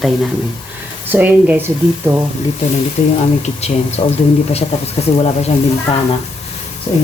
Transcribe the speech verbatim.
Tay namin. So, ayun guys. So, dito, dito na. Dito yung aming kitchen. So, although hindi pa siya tapos kasi wala pa siyang bintana.